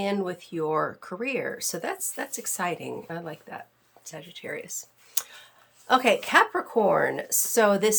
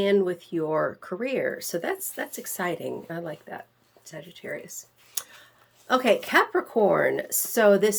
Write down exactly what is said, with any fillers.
and with your career. So that's that's exciting. I like that, Sagittarius. Okay, Capricorn. So this